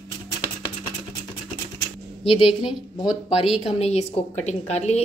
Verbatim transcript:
ये देख लें बहुत बारीक हमने ये इसको कटिंग कर ली।